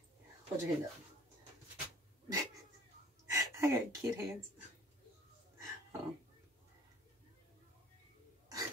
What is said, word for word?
Hold your hand up. I got kid hands. Oh.